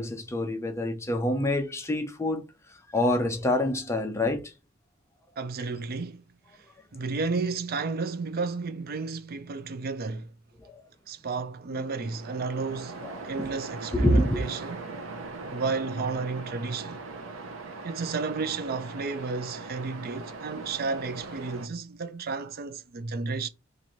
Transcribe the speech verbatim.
a story, whether it's a homemade street food or restaurant style, right? Absolutely. Biryani is timeless because it brings people together, spark memories, and allows endless experimentation while honoring tradition. It's a celebration of flavors, heritage, and shared experiences that transcends the generation.